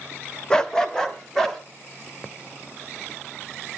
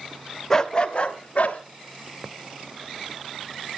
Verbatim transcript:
(no speech)